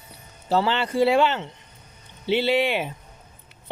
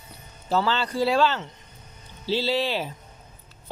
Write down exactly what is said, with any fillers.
ต่อมาคืออะไรบ้างรีเลย์